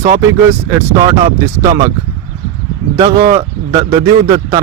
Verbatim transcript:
esophagus, it's part of the stomach. دغه د دیو د